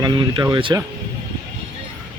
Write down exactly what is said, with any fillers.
নদীটা হয়েছে